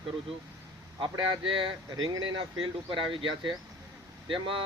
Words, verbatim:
કરું છું. આપણે આજે રીંગણીના ફિલ્ડ ઉપર આવી ગયા છે. તેમાં